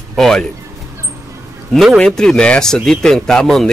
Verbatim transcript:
Olha, não entre nessa de tentar manejar